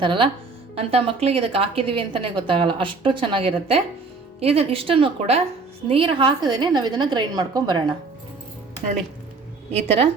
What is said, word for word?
ಇರ್ತಾರಲ್ಲ ಅಂಥ ಮಕ್ಕಳಿಗೆ ಇದಕ್ಕೆ ಹಾಕಿದ್ದೀವಿ ಅಂತಲೇ ಗೊತ್ತಾಗಲ್ಲ, ಅಷ್ಟು ಚೆನ್ನಾಗಿರುತ್ತೆ. ಇದು ಇಷ್ಟನ್ನು ಕೂಡ ನೀರು ಹಾಕದೇ ನಾವು ಇದನ್ನು ಗ್ರೈಂಡ್ ಮಾಡ್ಕೊಂಬರೋಣ. ನೋಡಿ ಈ ಥರ